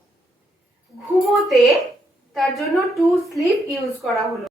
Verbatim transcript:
ঘুমোতে, তার জন্য টু স্লিপ ইউজ করা হলো।